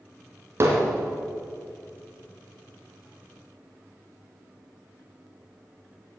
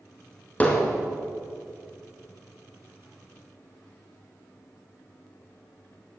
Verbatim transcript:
(no speech)